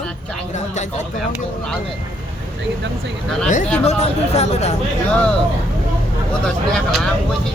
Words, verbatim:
chạy sách con cô lại này đấy thì mới con tu sa bây giờ ờ có tài sản làm